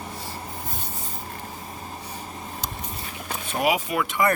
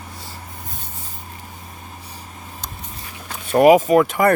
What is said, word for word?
So all four tires